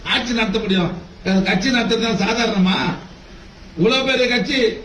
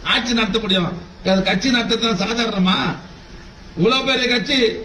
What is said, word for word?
ஆட்சி நடத்த முடியும். கட்சி நடத்த சாதாரணமா? இவ்வளவு பெரிய கட்சி